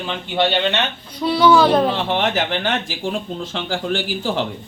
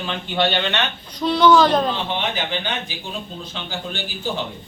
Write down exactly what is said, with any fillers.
মান কি হওয়া যাবে না, শূন্য হওয়া যাবে না, হওয়া যাবে না। যে কোনো পূর্ণ সংখ্যা হলে কিন্তু হবে।